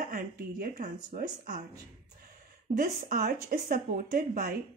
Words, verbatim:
the anterior transverse arch. This arch is supported by